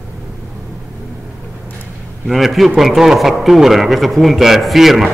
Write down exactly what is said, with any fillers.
non è più controllo fatture, ma a questo punto è firma